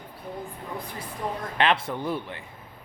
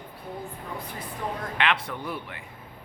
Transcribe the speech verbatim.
Kohl's grocery store. Absolutely.